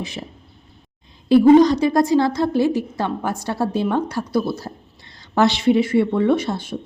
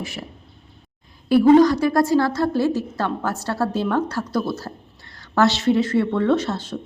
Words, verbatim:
পয়সা। এগুলো হাতের কাছে না থাকলে দেখতাম পাঁচ টাকা দেমাগ থাকতো কোথায়। পাশ ফিরে শুয়ে পড়ল শাশ্বত।